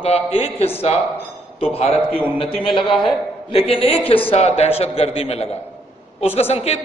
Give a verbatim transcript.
का एक हिस्सा तो भारत की उन्नति में लगा है, लेकिन एक हिस्सा दहशतगर्दी में लगा है। उसका संकेत